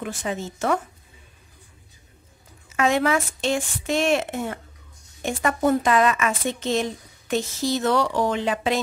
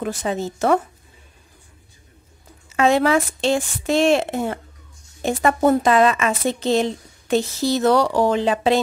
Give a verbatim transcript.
cruzadito. Además, este, eh, esta puntada hace que el tejido o la prenda